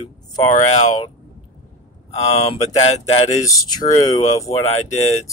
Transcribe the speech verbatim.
far out, um, but that that is true of what I did.